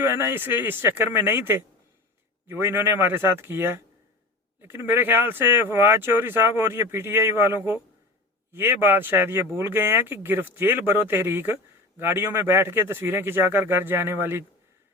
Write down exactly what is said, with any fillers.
जो है ना इस इस चक्कर में नहीं थे जो इन्होंने हमारे साथ किया है। लेकिन मेरे ख्याल से फवाद चौधरी साहब और ये पीटीआई वालों को ये बात शायद ये भूल गए हैं कि गिरफ्त जेल बरो तहरीक गाड़ियों में बैठ के तस्वीरें खिंचाकर घर जाने वाली